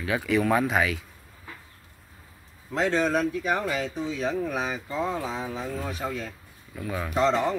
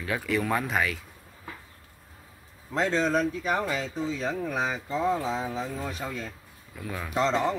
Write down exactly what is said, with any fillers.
Rất yêu mến thầy. Mới đưa lên chiếc áo này tôi vẫn là có là là ngôi sao vàng. Đúng rồi. Cờ đỏ.